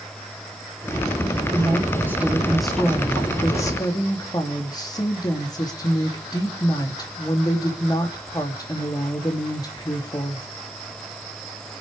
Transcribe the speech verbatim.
The night was heavy and stormy, with scudding clouds so dense as to make deep night when they did not part and allow the moon to peer forth.